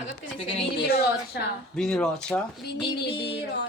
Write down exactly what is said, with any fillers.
Speak in English. Vini Rocha. Vini Rocha. Vini Rocha.